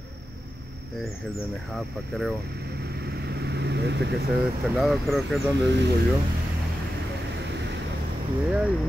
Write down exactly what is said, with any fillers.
Es el de Nejapa, creo. Este que se ve de este lado creo que es donde vivo yo. Y ahí hay